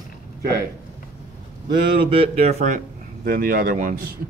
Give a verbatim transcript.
Okay, little bit different than the other ones.